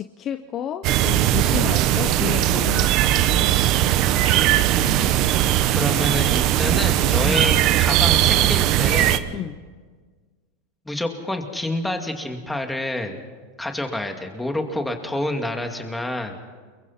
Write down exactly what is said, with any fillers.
지킬 거 잊지 말고 주의해요. 그러면은 이때는 여행 가방 챙길 때 음. 무조건 긴 바지 긴 팔은 가져가야 돼. 모로코가 더운 나라지만